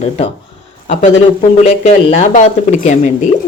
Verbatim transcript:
കേട്ടോ. അപ്പോൾ അതിൽ ഉപ്പും പുളിയൊക്കെ എല്ലാ ഭാഗത്തും പിടിക്കാൻ വേണ്ടി